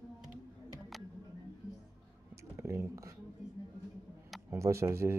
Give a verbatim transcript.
Link. On va charger